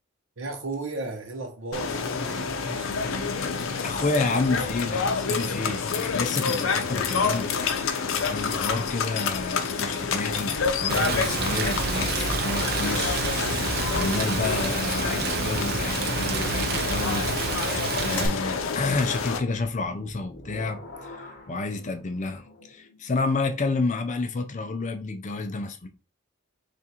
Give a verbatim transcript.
يا اخويا ايه الاخبار؟ اخويا يا عم فينك مختفي فين؟ لسه كنت بفكر اكلمك. في موضوع كده مش في دماغي، حوار الثانوية في مصر ما فيش. عمال بقى عايز اتجوز عايز اتجوز عايز اتجوز. آه، شكله كده شاف له عروسة وبتاع وعايز يتقدم لها. بس انا عمال اتكلم معاه بقى لي فترة اقول له يا ابني الجواز ده مسؤولية.